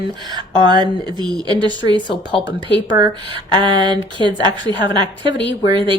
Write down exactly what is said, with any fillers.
on the industry, so pulp and paper, and kids actually have an activity where they